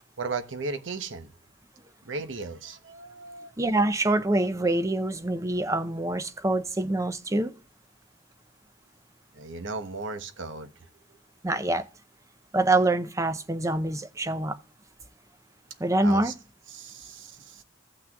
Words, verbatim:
What about communication? Radios. Yeah, shortwave radios, maybe uh, Morse code signals too. Uh, You know Morse code. Not yet, but I'll learn fast when zombies show up. We're done, I'll Mark?